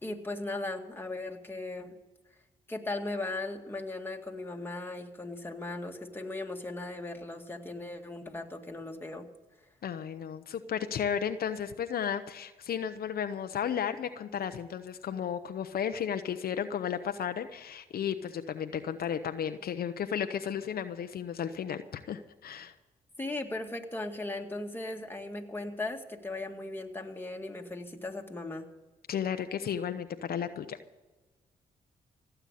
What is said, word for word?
Y pues nada, a ver qué, qué tal me van mañana con mi mamá y con mis hermanos. Estoy muy emocionada de verlos, ya tiene un rato que no los veo. Ay, no, súper chévere. Entonces, pues nada, si nos volvemos a hablar, me contarás entonces cómo, cómo fue el final que hicieron, cómo la pasaron. Y pues yo también te contaré también qué, qué qué fue lo que solucionamos e hicimos al final. Sí, perfecto, Ángela. Entonces ahí me cuentas que te vaya muy bien también y me felicitas a tu mamá. Claro que sí, igualmente para la tuya.